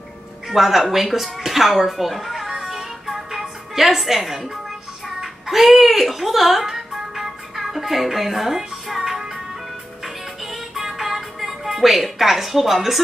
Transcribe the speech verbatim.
Wow, that wink was powerful. Yes, Anne. Wait, hold up. Okay, Lena. Wait, guys, hold on. This is